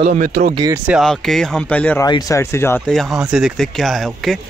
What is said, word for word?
चलो मित्रों, गेट से आके हम पहले राइट साइड से जाते हैं, यहाँ से देखते क्या है। ओके